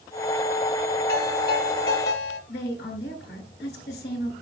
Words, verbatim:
They, on their part, ask the same of